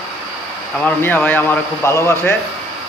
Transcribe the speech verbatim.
আমার মিয়া ভাই আমারে খুব ভালোবাসে,